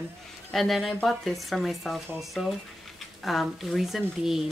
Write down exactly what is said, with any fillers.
And then I bought this for myself also. Um, reason being